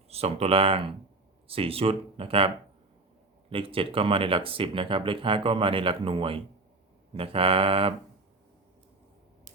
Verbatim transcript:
สองตัวล่างสี่ชุดนะครับเลขเจ็ดก็มาในหลักสิบนะครับเลขห้าก็มาในหลักหน่วยนะครับ